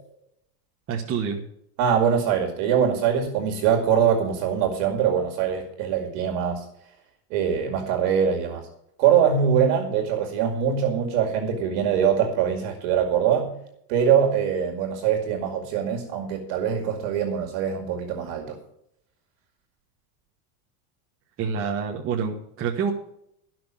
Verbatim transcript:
a estudio. Ah, Buenos Aires. Te diría Buenos Aires o mi ciudad Córdoba como segunda opción, pero Buenos Aires es la que tiene más, eh, más carreras y demás. Córdoba es muy buena, de hecho recibimos mucho, mucha gente que viene de otras provincias a estudiar a Córdoba, pero eh, Buenos Aires tiene más opciones, aunque tal vez el costo de vida en Buenos Aires es un poquito más alto. Claro, bueno, creo que